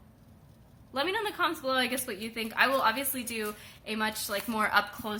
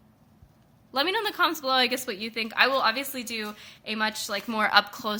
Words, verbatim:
Let me know in the comments below, I guess, what you think. I will obviously do a much like more up close